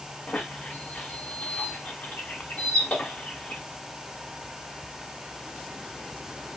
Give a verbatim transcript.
(no speech)